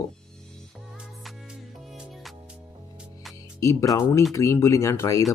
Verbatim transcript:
ഈ brownie cream പുല്ലി ഞാൻ try ചെയ്ത